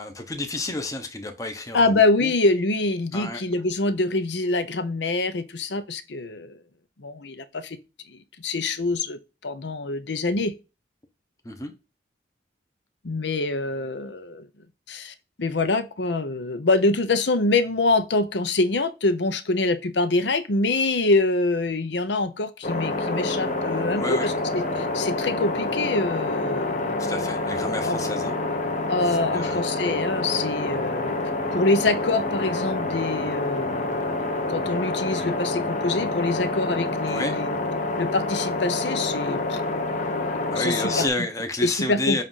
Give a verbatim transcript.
Un peu plus difficile aussi, hein, parce qu'il doit pas écrire, Ah heu, bah beaucoup. oui, lui, il dit Ouais. qu'il a besoin de réviser la grammaire et tout ça parce que, bon, il a pas fait t toutes ces choses pendant, heu, des années. Mmh mh. Mais heu, mais voilà quoi, heu, bah, de toute façon, même moi en tant qu'enseignante, bon, je connais la plupart des règles, mais heu, il y en a encore qui m'é qui m'échappent, heu, un Ouais, peu parce que ouais. c'est c'est très compliqué, Tout à heu, fait, la grammaire en française, hein. C'est, en en heu français, hein. C'est, heu, pour les accords par exemple des, heu, quand on utilise le passé composé pour les accords avec les Ouais. les le participe passé, c'est Ah c'est oui, aussi super compli avec avec les c'est super COD, com